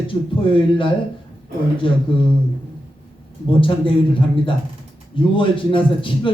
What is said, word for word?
주 토요일 날 어, 저 그 모창 대회를 합니다. 유월 지나서 칠월